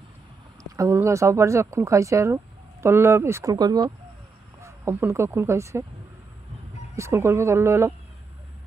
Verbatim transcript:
আপোনালোকে চাব পাৰে যে খোল খাইছে আৰু তললৈ স্ক্ৰল কৰিব সম্পূৰ্ণকৈ খোল খাইছে স্ক্ৰল কৰিব তললৈ অলপ